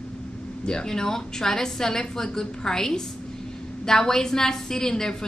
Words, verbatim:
Yeah. You know, try to sell it for a good price. That way it's not sitting there for